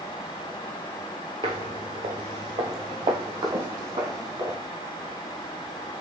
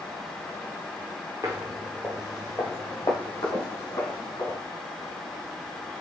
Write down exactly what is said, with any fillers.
(no speech)